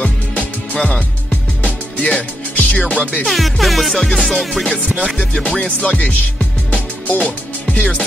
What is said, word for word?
Uh-huh. Yeah, sheer rubbish. Then we'll sell your soul quick as snuffed if your brain sluggish. Or here's the